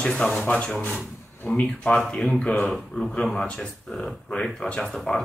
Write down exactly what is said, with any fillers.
Acesta va face un, un mic party, încă lucrăm la acest proiect, la această parte.